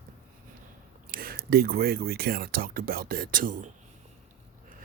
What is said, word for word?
Dick Gregory kind of talked about that too.